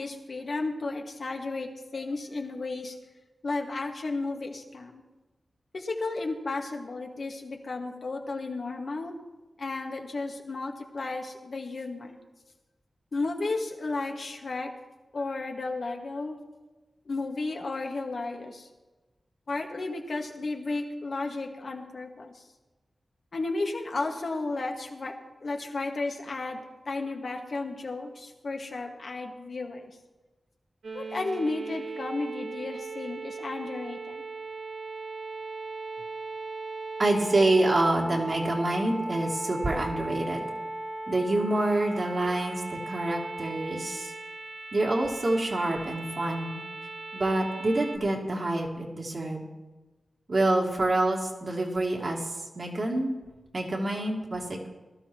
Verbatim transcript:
is freedom to exaggerate things in ways live action movies can. Physical impossibilities become totally normal and it just multiplies the humor. Movies like Shrek or the Lego movie are hilarious, partly because they break logic on purpose. Animation also lets, ri- lets writers add tiny background jokes for sharp eyed viewers. What animated comedy do you think is underrated? I'd say uh, the Megamind is super underrated. The humor, the lines, the characters, they're all so sharp and fun, but didn't get the hype it deserved. Will Ferrell's delivery as Megan, Megamind was